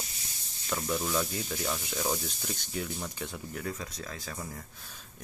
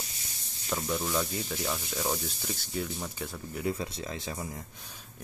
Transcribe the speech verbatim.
terbaru lagi dari Asus R O G Strix G lima tiga satu G D versi i tujuh ya.